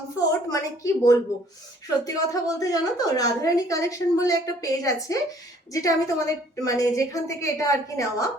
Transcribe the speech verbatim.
comfort মানে কি বলবো, সত্যি কথা বলতে জানো তো রাধারানী কালেকশন বলে একটা পেজ আছে, যেটা আমি তোমাদের মানে যেখান থেকে এটা আর কি নেওয়া,